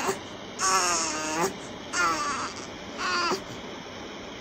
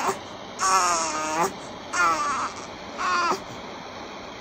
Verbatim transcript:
(no speech)